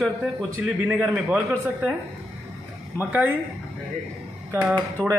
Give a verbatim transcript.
करते हैं वो चिली विनेगर में बॉईल कर सकते हैं। मकाई का थोड़ा